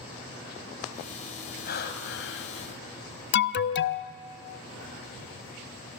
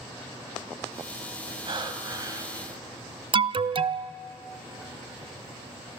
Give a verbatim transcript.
(no speech)